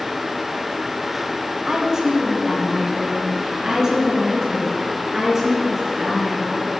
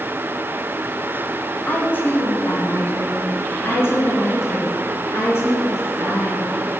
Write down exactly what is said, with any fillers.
I too am tired. I don't want to. I do desire.